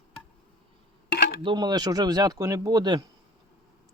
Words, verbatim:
Думали, що вже взятку не буде.